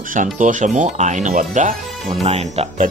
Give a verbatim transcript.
సంతోషము ఆయన వద్ద ఉన్నాయంట.